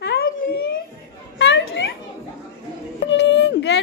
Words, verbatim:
Ugly. Ugly. Ugly. Good.